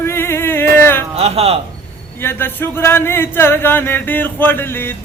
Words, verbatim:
یاد شکرانې چرګانې ډیر خوړلې